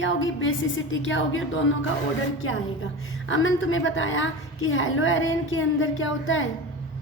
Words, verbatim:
क्या होगी, बेसिसिटी क्या होगी और दोनों का ऑर्डर क्या आएगा। अब मैंने तुम्हें बताया कि हेलो एरेन के अंदर क्या होता है,